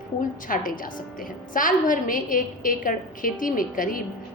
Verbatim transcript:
फूल छांटे जा सकते हैं। साल भर में एक एकड़ खेती में करीब